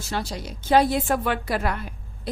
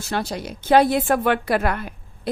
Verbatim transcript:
सोचना चाहिए क्या ये सब वर्क कर रहा है।